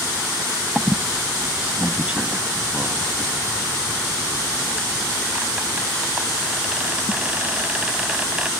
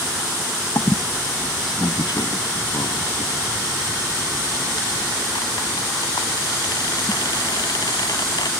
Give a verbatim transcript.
(no speech)